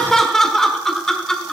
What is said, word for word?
(no speech)